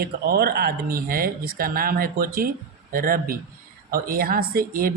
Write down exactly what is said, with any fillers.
एक और आदमी है जिसका नाम है कोची रवि, और यहाँ से ए